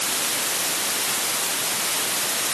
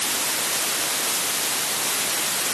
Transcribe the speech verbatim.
(no speech)